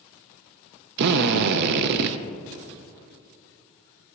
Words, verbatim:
(no speech)